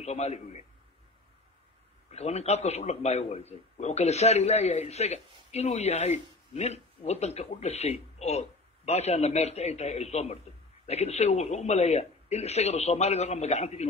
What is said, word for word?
Soomaali u yahay marka nin qaabkaas u dhaqmaayo waysay wuxuu kala saari leeyahay isaga inuu yahay nin wadanka u dhashay oo baashana meerta ay tahay ay soo martay laakiin isaga wuxuu u maleeyaa in isaga Soomaaliga ma gacanta